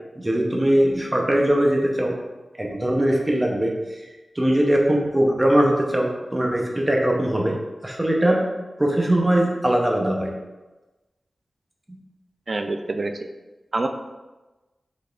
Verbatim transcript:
যদি তুমি সরকারি জবে যেতে চাও এক ধরনের স্কিল লাগবে, তুমি যদি এখন প্রোগ্রামার হতে চাও তোমার স্কিলটা একরকম হবে। আসলে এটা প্রফেশন ওয়াইজ আলাদা আলাদা হয়। হ্যাঁ, বুঝতে পেরেছি। আমার